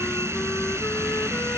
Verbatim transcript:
(no speech)